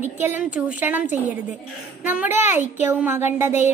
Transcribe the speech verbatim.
ഒരിക്കലും ചൂഷണം ചെയ്യരുത്. നമ്മുടെ ഐക്യവും അഖണ്ഡതയും